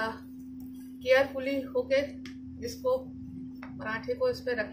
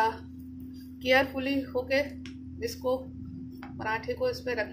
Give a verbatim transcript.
carefully होके इसको पराठे को इस पे रख